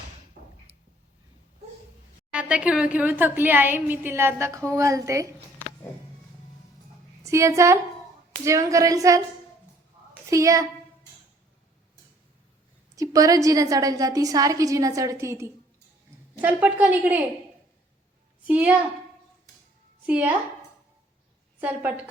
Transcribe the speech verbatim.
आता खेळू खेळू थकली आहे मी, तिला आता खाऊ घालते. सिया चाल जेवण करायला चाल. सिया ती परत जिना चढायला जाती, सारखी जिना चढती ती. चल पटकन इकडे. सिया सिया चल पटकन.